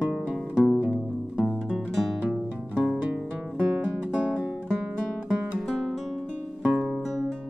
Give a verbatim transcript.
(no speech)